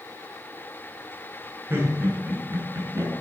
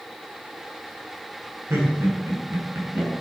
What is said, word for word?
(no speech)